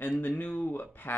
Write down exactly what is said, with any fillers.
And the new patch